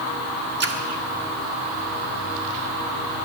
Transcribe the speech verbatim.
(no speech)